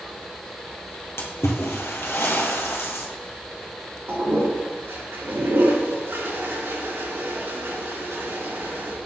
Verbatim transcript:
(no speech)